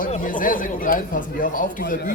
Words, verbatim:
Hier sehr, sehr gut reinpassen, die auch auf dieser Bühne